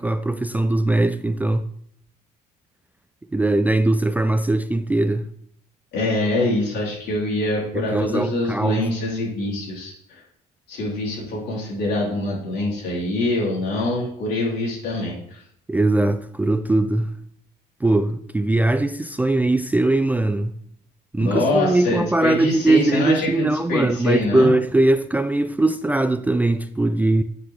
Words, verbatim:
com a profissão dos médicos, então, e da, da indústria farmacêutica inteira. É, é isso, acho que eu ia Ia para causar todas um as caos. doenças e vícios. Se o vício for considerado uma doença aí ou não, curei o vício também. Exato, curou tudo. Pô, que viagem esse sonho aí seu, hein, mano? Nunca sonhei com Nossa, uma parada de desperdicei, você não desejo acha assim, que eu não, mano. Mas, desperdicei, tipo, eu não? acho que eu ia ficar meio frustrado também, tipo, de